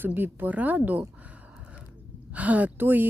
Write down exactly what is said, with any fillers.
собі пораду, то і